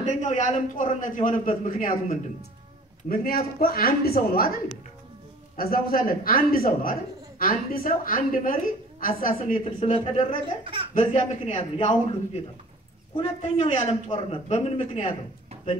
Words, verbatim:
አንደኛው የዓለም ጦርነት የሆነበት ምክንያቱ ምንድነው? ምክንያቱ እኮ አንድ ሰው ነው አይደል? አዛውሳለን አንድ ሰው ነው አይደል? አንድ ሰው አንድ መሪ አሳሲኔት ስለተደረገ በዚያ ምክንያት ነው ያ ሁሉ ይፈጠራል። ሁለተኛው የዓለም ጦርነት በምን ምክንያት ነው?